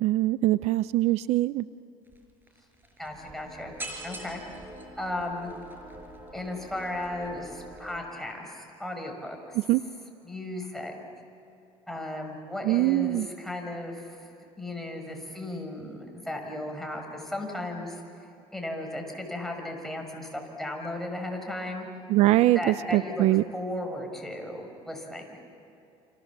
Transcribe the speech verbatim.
uh, in the passenger seat. Gotcha, gotcha. Okay. Um, and as far as podcasts, Hmm. audiobooks, music, um, what Mm. is kind of, you know, the theme that you'll have? Because sometimes, you know, it's good to have in advance some stuff downloaded ahead of time Right, that that's a that good you look point. forward to listening.